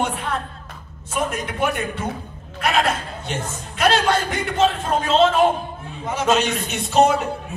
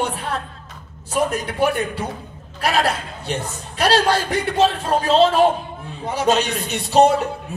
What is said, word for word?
was hard, so they deported to Canada. Yes. Can you imagine being deported from your own home? Mm. No, it's, it's called